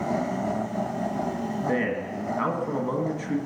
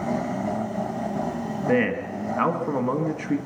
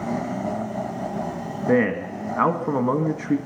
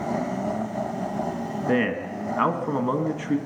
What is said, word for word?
Then, out from among the tree